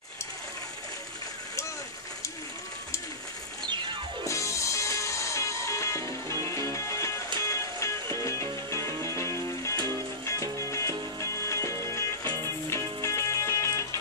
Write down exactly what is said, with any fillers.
(no speech)